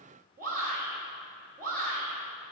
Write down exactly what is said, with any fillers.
(no speech)